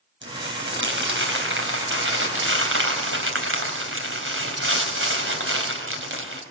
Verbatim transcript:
(no speech)